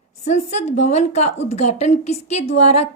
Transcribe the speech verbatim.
संसद भवन का उद्घाटन किसके द्वारा